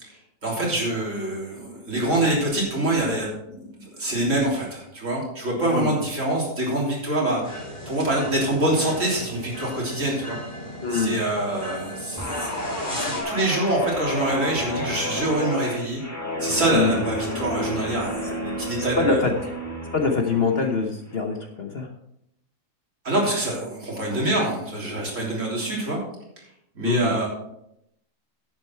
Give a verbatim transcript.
En fait, je les grandes et les petites, pour moi, il y a les c'est les mêmes, en fait, tu vois? Je vois pas vraiment de différence. Des grandes victoires, bah, pour moi, par exemple, d'être en bonne santé, c'est une victoire quotidienne, tu vois? C'est, Mmh. heu, c'est tous les jours, en fait, quand je me réveille, je me dis que je suis heureux de me réveiller. C'est ça la la ma victoire journalière, les petits C'est pas détails de la de fat c'est pas de la fatigue mentale de se dire des trucs comme ça? ah non, parce que ça on prend pas une demi heure, hein, tu vois? Je reste pas une demi heure dessus, tu vois? Mais, Mmh. heu